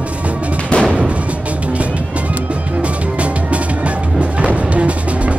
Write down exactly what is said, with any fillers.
(no speech)